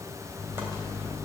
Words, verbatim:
(no speech)